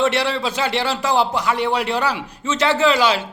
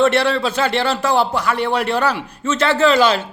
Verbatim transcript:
Dia orang pasal dia orang tahu apa hal ehwal dia orang. You jagalah